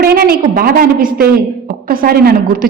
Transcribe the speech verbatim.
ఎప్పుడైనా నీకు బాధ అనిపిస్తే ఒక్కసారి నన్ను గుర్తు